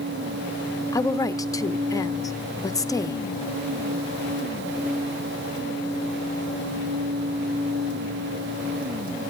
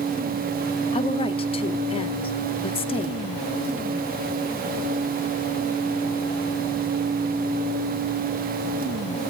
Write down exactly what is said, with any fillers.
I will write, too, and let's stay.